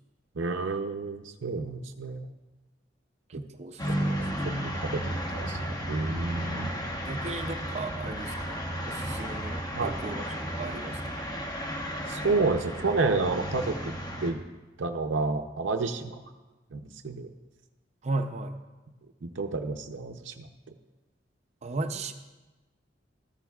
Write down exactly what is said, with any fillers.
음,そうなんですね。結構おすすめです。ちょっと食べてみたいです。うん。逆にどっかあれですか、おすすめの旅行場所とかありますか？そうですね。去年、あの、家族って行ったのが、淡路島なんですけど、はいはい。行ったことあります淡路島って。淡路島。